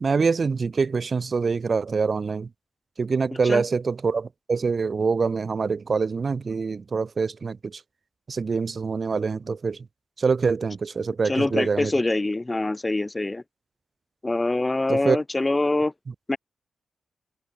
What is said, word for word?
मैं भी ऐसे जीके क्वेश्चंस तो देख रहा था यार ऑनलाइन, क्योंकि ना कल अच्छा। ऐसे तो थोड़ा ऐसे होगा मैं हमारे कॉलेज में ना कि थोड़ा फेस्ट में कुछ ऐसे गेम्स होने वाले हैं, तो फिर चलो खेलते हैं कुछ, ऐसे चलो प्रैक्टिस भी हो जाएगा प्रैक्टिस हो मेरी। जाएगी, हाँ सही है सही है। तो फिर अ, चलो। मैं